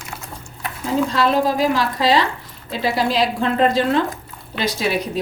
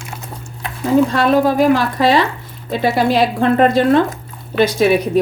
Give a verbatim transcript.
মানে ভালোভাবে মাখায়া এটাকে আমি এক ঘন্টার জন্য রেস্টে রেখে দিই।